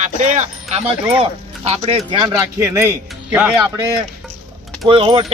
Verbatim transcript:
આપણે આમાં જો આપણે ધ્યાન રાખીએ નહીં કે ભાઈ આપણે કોઈ ઓવર